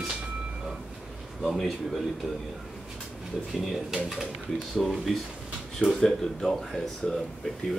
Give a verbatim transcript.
um, normally it should be very little. Yeah. The kidney enzymes are increased. So this shows that the dog has uh, bacteria